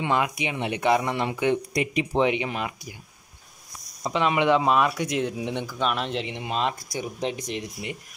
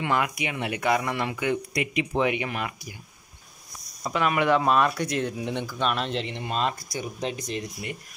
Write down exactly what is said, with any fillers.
Mark ചെയ്യണം നല്ലത്, കാരണം നമുക്ക് തെറ്റിപ്പോയിരിക്കും മാർക്ക് ചെയ്യാം. അപ്പോൾ നമ്മളിത് മാർക്ക് ചെയ്തിട്ടുണ്ട്, നിങ്ങൾക്ക് കാണാൻ വിചാരിക്കുന്നത് മാർക്ക് ചെറുതായിട്ട് ചെയ്തിട്ടുണ്ട്.